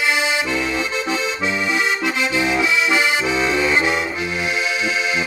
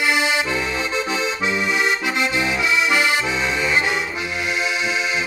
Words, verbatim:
(no speech)